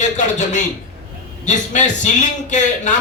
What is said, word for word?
एकड़ जमीन जिसमें सीलिंग के नाम